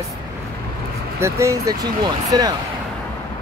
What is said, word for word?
the things that you want. Sit down.